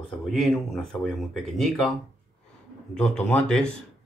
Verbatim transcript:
cebollín, una cebolla muy pequeñica, dos tomates,